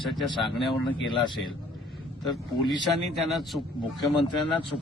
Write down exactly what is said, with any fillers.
त्याच्या सांगण्यावरून केला असेल तर पोलिसांनी त्यांना चूक मुख्यमंत्र्यांना चूक